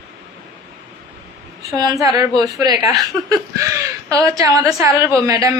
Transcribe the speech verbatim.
সুমন স্যারের বউ সুরেখা ও হচ্ছে আমাদের স্যারের বউ ম্যাডাম